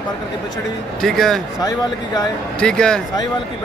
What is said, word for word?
करके बछड़ी, ठीक है, साहिवाल की गाय, ठीक है, साहिवाल की